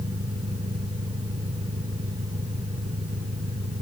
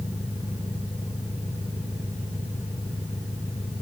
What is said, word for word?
(no speech)